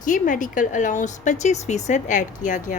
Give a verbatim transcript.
ये medical allowance पच्चीस फीसद ऐड किया गया।